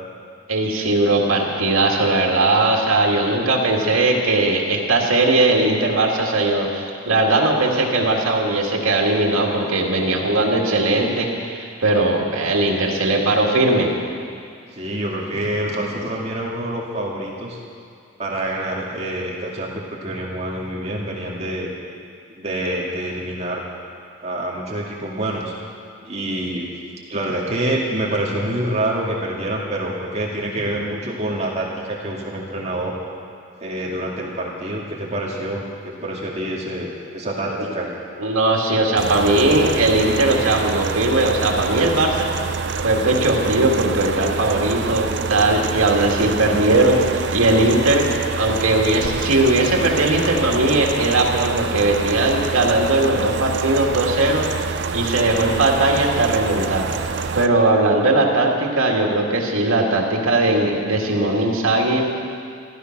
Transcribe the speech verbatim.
Ey, sí, bro, partidazo, la verdad. O sea, yo nunca pensé que esta serie del Inter-Barça, o sea, yo la verdad no pensé que el Barça hubiese quedado eliminado porque venía jugando excelente, pero el Inter se le paró firme. Sí, yo creo que el Barça también era uno de los favoritos para ganar eh, esta Champions porque venían jugando muy bien, venían de, de, de eliminar a, a muchos equipos buenos. Y la verdad es que me pareció muy raro que perdieran, pero creo que tiene que ver mucho con la táctica que usó el entrenador eh, durante el partido. ¿Qué te pareció? ¿Qué te pareció a ti ese, esa táctica? No, sí, o sea, para mí el Inter, o sea, jugó firme, o sea, para mí el Barça fue pecho frío porque era el favorito, tal, y aún así perdieron. Y el Inter, aunque hubiese, si hubiese perdido el Inter, para mí era porque venían ganando los dos partidos dos cero y se dejó empatar y hasta remontar. Pero hablando de la táctica, yo creo que sí, la táctica de, de Simón Inzaghi